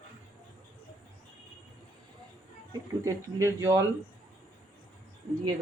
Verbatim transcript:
একটু তেঁতুলের জল দিয়ে